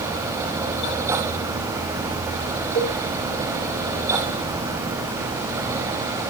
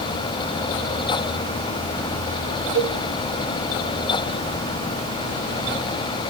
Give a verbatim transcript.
(no speech)